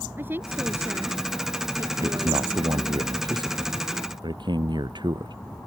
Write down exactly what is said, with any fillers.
I think so, sir. It's not the one we anticipated, but it came near to it.